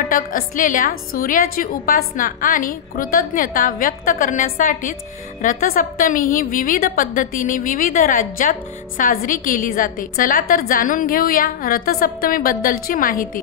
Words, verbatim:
घटक असलेल्या सूर्याची उपासना आणि कृतज्ञता व्यक्त करण्यासाठीच रथसप्तमी ही विविध पद्धतीने विविध राज्यात साजरी केली जाते। चला तर जाणून घेऊया रथसप्तमी बद्दलची माहिती।